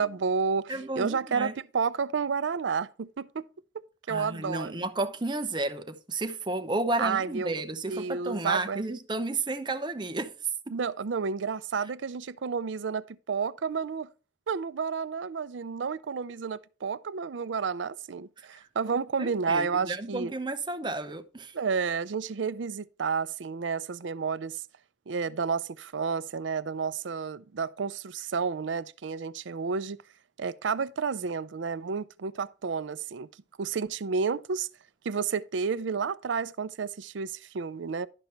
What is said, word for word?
boa. É bom, Eu já quero a né? pipoca com guaraná, que eu Ai, não, adoro. uma coquinha zero. Eu- Se for, ou Guaraná Ai, meu zero. Se for para Deus, tomar, que a água. gente tome sem calorias. Não, não, o engraçado é que a gente economiza na pipoca, mas no, mas no Guaraná, imagina, não economiza na pipoca, mas no Guaraná, sim. Mas vamos combinar, eu Certeza, já acho é um que pouquinho mais saudável. é, a gente revisitar, assim, né, essas memórias é, da nossa infância, né, da nossa, da construção, né, de quem a gente é hoje, é, acaba trazendo, né, muito, muito à tona, assim, que, os sentimentos que você teve lá atrás quando você assistiu esse filme, né?